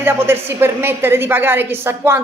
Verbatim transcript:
da potersi permettere di pagare chissà quanto